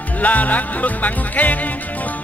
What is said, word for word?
là đã được bằng khen